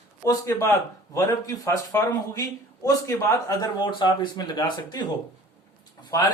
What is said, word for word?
उसके बाद वर्ब की फर्स्ट फॉर्म होगी, उसके बाद अदर वर्ड्स आप इसमें लगा सकते हो। फॉर